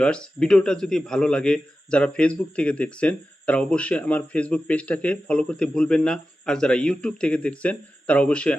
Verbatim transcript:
viewers, ভিডিওটা যদি ভালো লাগে, যারা ফেসবুক থেকে দেখছেন তারা অবশ্যই আমার ফেসবুক পেজটাকে ফলো করতে ভুলবেন না, আর যারা ইউটিউব থেকে দেখছেন তারা অবশ্যই